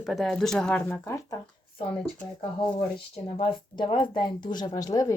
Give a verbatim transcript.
Випадає дуже гарна карта, сонечко, яка говорить, що на вас, для вас день дуже важливий.